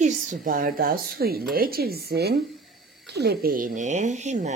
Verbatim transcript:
Bir su bardağı su ile cevizin kelebeğini hemen